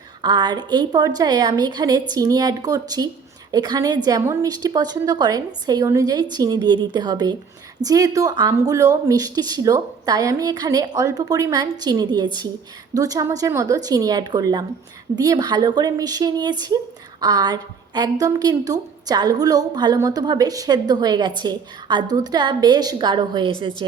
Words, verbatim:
আর এই পর্যায়ে আমি এখানে চিনি অ্যাড করছি। এখানে যেমন মিষ্টি পছন্দ করেন সেই অনুযায়ী চিনি দিয়ে দিতে হবে। যেহেতু আমগুলো মিষ্টি ছিল তাই আমি এখানে অল্প পরিমাণ চিনি দিয়েছি, দু চামচের মতো চিনি অ্যাড করলাম, দিয়ে ভালো করে মিশিয়ে নিয়েছি। আর একদম কিন্তু চালগুলোও ভালো মতোভাবে সেদ্ধ হয়ে গেছে আর দুধটা বেশ গাঢ় হয়ে এসেছে।